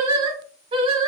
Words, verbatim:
(no speech)